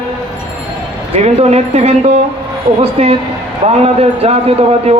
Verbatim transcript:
বিভিন্ন নেতৃবৃন্দ উপস্থিত, বাংলাদেশ জাতীয়তাবাদী